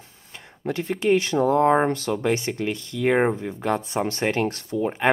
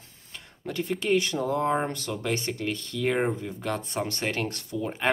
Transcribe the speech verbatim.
Notification alarm. So basically here we've got some settings for